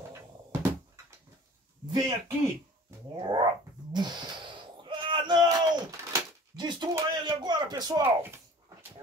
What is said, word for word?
Vem aqui. Ah, não! Destrua ele agora, pessoal!